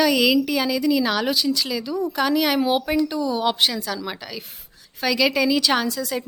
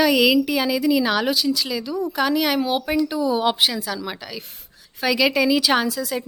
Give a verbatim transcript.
ఏంటి అనేది నేను ఆలోచించలేదు. కానీ ఐఎమ్ ఓపెన్ టు ఆప్షన్స్ అనమాట. If if I get any chances at